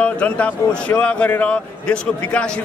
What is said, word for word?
जनताको सेवा गरेर देशको विकास